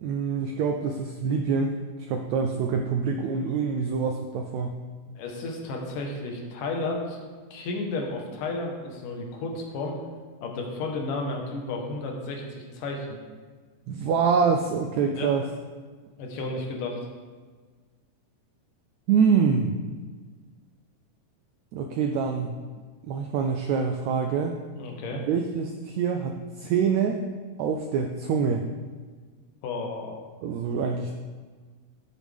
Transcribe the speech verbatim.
Mm, Ich glaube, das ist Libyen. Ich glaube, da ist so Republik und irgendwie sowas davor. Es ist tatsächlich Thailand. Kingdom of Thailand ist nur die Kurzform, aber der volle Name hat über hundertsechzig Zeichen. Was? Okay, Ja, krass. hätte ich auch nicht gedacht. Hm. Okay, dann mache ich mal eine schwere Frage. Okay. Welches Tier hat Zähne auf der Zunge? Boah. Also so eigentlich